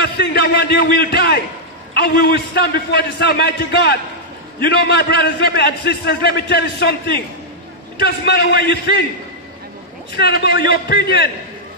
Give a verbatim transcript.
think that one day we'll die and we will stand before this Almighty God. You know, my brothers and sisters, let me tell you something. It doesn't matter what you think. It's not about your opinion.